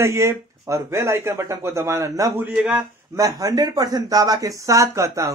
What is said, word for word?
रहिए और bell icon button को दबाना न भूलिएगा। मैं हंड्रेड परसेंट दावा के साथ कहता हूं